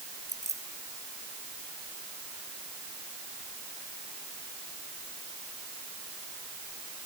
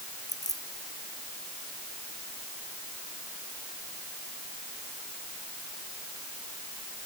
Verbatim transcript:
(no speech)